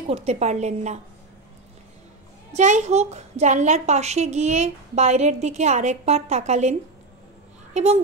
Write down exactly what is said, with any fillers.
করতে পারলেন না। যাই হোক, জানলার পাশে গিয়ে বাইরের দিকে আরেকবার তাকালেন এবং